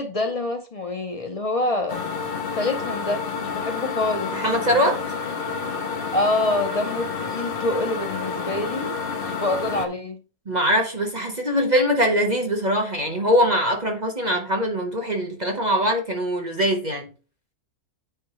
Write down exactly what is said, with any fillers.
ده اللي هو اسمه ايه اللي هو تالتهم ده مش بحبه خالص. محمد ثروت. اه دمه تقيل تقل بالنسبة لي، مش بقدر عليه. معرفش بس حسيته في الفيلم كان لذيذ بصراحة، يعني هو مع أكرم حسني مع محمد ممدوح الثلاثة مع بعض كانوا لذاذ يعني.